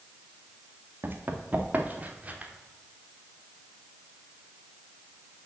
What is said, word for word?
(no speech)